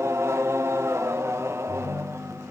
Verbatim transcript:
(no speech)